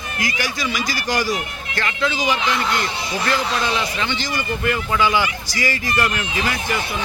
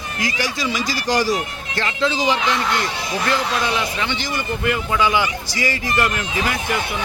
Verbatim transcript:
ఈ కల్చర్ మంచిది కాదు. అట్టడుగు వర్గానికి ఉపయోగపడాలా, శ్రమజీవులకు ఉపయోగపడాలా సిఐటిగా మేము డిమాండ్ చేస్తున్నాం.